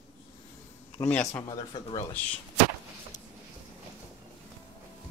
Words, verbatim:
Let me ask my mother for the relish.